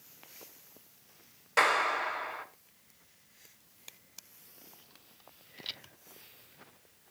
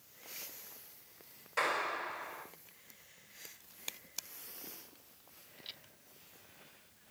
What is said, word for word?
(no speech)